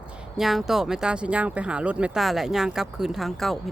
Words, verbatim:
ย่างโตเมตาสิย่างไปหารถเมตาและย่างกลับคืนทางเก่า